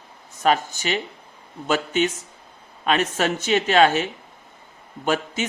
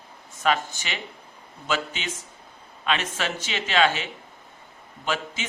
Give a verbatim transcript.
सातशे बत्तीस आणि सनची येथे आहे बत्तीस